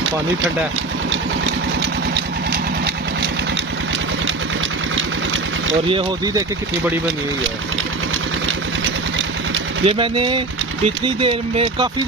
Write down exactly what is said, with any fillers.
पानी ठंडा है और ये होदी देखे कितनी बड़ी बनी हुई है। ये मैंने इतनी देर में काफ़ी